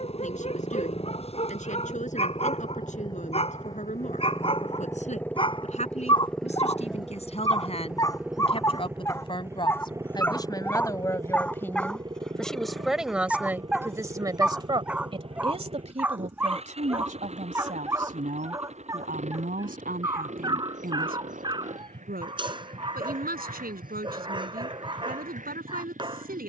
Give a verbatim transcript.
thing she was doing, and she had chosen an inopportune moment for her remark. Her foot slipped, but happily Mister Stephen Guest held her hand and kept her up with a firm grasp. I wish my mother were of your opinion, for she was fretting last night because this is my best frock. It is the people who think too much of themselves, you know, who are most unhappy in this world. Brooch. But you must change Brooch's, Maggie. That little butterfly looks silly